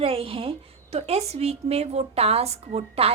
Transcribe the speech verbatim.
रहे हैं तो इस वीक में वो टास्क वो टाइम